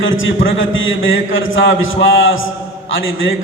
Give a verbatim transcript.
मेहकरची प्रगती, मेहकरचा विश्वास आणि मेहकर